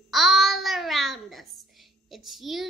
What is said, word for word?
all around us. It's used